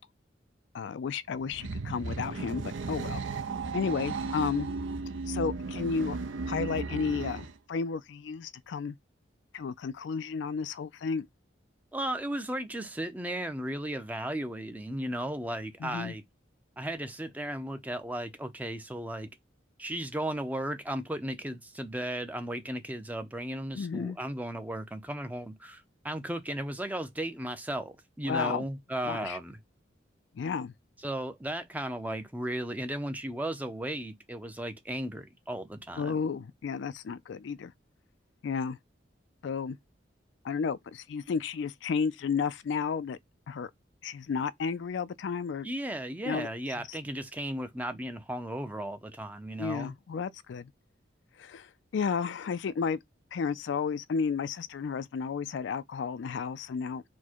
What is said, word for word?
Uh, I wish I wish you could come without him, but oh well. Anyway, um, so can you highlight any uh, framework you used to come to a conclusion on this whole thing? Well, it was like just sitting there and really evaluating, you know, like Mhm. I I had to sit there and look at like, okay, so like she's going to work, I'm putting the kids to bed, I'm waking the kids up, bringing them to school, Mhm. I'm going to work, I'm coming home, I'm cooking. It was like I was dating myself, you Wow. know. Gosh. Um Yeah. so that kind of like really, and then when she was awake, it was like angry all the time. Oh, yeah, that's not good either. Yeah. So I don't know, but do you think she has changed enough now that her she's not angry all the time, or Yeah, no? yeah, yeah. I She's think it just came with not being hung over all the time, you yeah. know. Well, that's good. Yeah, I think my parents always. I mean, my sister and her husband always had alcohol in the house, and now